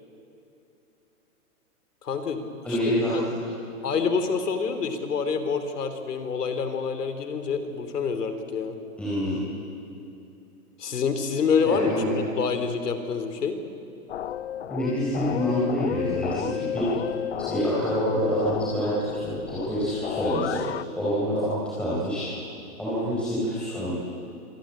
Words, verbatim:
Kanka işte Yayınlar. aile buluşması oluyor da işte bu araya borç harç benim olaylar molaylar girince buluşamıyoruz artık ya. Hmm. Sizin sizin böyle var mı şimdi mutlu ailecek yaptığınız bir şey? Medisinin grubuna giriyoruz. Bir şey kalabalığa sahip tutsun. Kokoreç söylemiş. Oğlumda altı tane iş. Ama hepsi küçük sanırım.